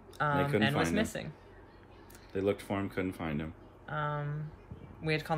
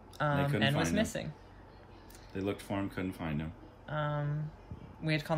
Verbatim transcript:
um, and was missing. Him. They looked for him, couldn't find him. Um, we had called